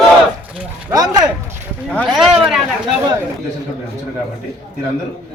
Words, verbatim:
కాబట్టి మీరందరూ